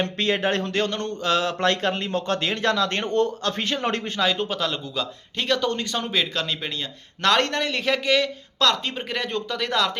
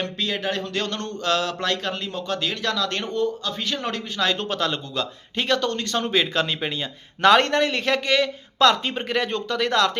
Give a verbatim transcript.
M P Ed ਵਾਲੇ ਹੁੰਦੇ ਉਹਨਾਂ ਨੂੰ ਅਪਲਾਈ ਕਰਨ ਲਈ ਮੌਕਾ ਦੇਣ ਜਾਂ ਨਾ ਦੇਣ, ਉਹ ਅਫੀਸ਼ੀਅਲ ਨੋਟੀਫਿਕੇਸ਼ਨ ਆਏ ਤੋਂ ਪਤਾ ਲੱਗੂਗਾ। ਠੀਕ ਹੈ, ਤਾਂ ਉਨੀ ਸਾਨੂੰ ਵੇਟ ਕਰਨੀ ਪੈਣੀ ਆ। ਨਾਲ ਹੀ ਇਹਨਾਂ ਨੇ ਲਿਖਿਆ ਕਿ ਭਾਰਤੀ ਪ੍ਰਕਿਰਿਆ ਯੋਗਤਾ ਦੇ ਆਧਾਰ ਤੇ